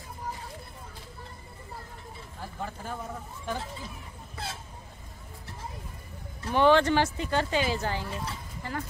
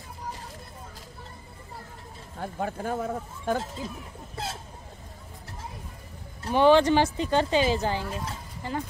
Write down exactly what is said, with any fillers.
मौज मस्ती करते हुए जाएंगे, है ना।